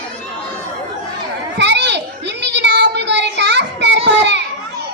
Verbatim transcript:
சரி, இன்னைக்கு நான் உங்களுக்கு ஒரு டாஸ்க் தர போறேன்.